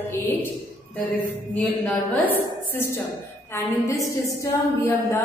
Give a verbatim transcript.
eight, the nervous system. And in this system we have learned